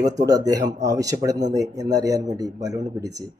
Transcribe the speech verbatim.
ദൈവത്തോട് അദ്ദേഹം ആവശ്യപ്പെടുന്നത് എന്നറിയാൻ വേണ്ടി ബലൂൺ പിടിച്ച്